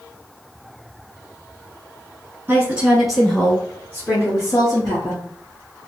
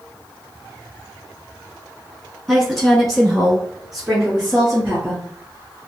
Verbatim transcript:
Place the turnips in whole, sprinkle with salt and pepper.